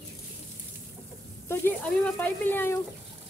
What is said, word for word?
तो जी अभी मैं पाइप भी ले आई हूँ।